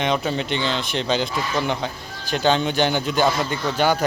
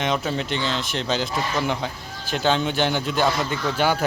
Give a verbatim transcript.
Automatic সেই ভাইরাসটা উৎপন্ন হয়, সেটা আমিও জানি না। যদি আপনাদেরকেও জানা থাকে